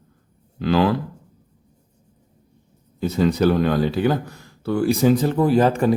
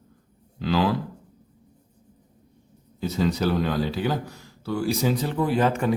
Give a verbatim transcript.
Non essential होने वाले, ठीक है ना। तो इसेंशियल को याद करने